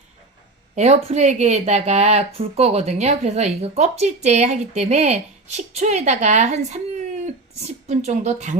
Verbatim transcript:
에어프라이기에다가 굴 거거든요. 그래서 이거 껍질째 하기 때문에 식초에다가 한 삼십 분 정도 담